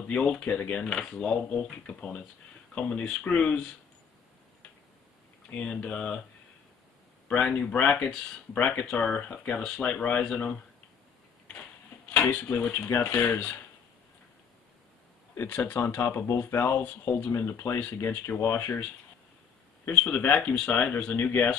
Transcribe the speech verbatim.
The old kit again, this is all old kit components. Come with new screws and uh, brand new brackets. Brackets are, I've got a slight rise in them. Basically what you've got there is it sets on top of both valves, holds them into place against your washers. Here's for the vacuum side. There's a new gas